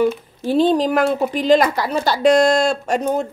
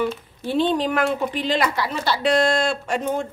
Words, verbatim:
ini memang popular lah. Kak Nur tak ada anu